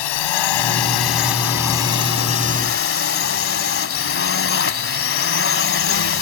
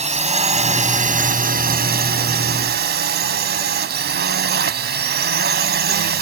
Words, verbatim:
(no speech)